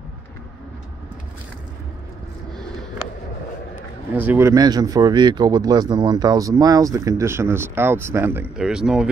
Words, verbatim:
As you would imagine, for a vehicle with less than one thousand miles, the condition is outstanding. There is no